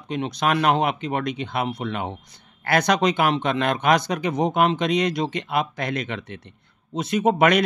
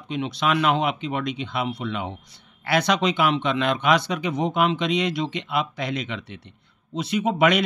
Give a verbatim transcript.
कोई नुकसान ना हो, आपकी बॉडी की हार्मफुल ना हो, ऐसा कोई काम करना है। और ख़ास करके वो काम करिए जो कि आप पहले करते थे, उसी को बड़े